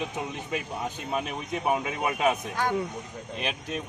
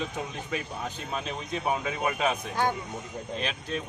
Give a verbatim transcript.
চল্লিশ বাই আশি মানে ওই যে বাউন্ডারি ওয়ালটা আছে এর যে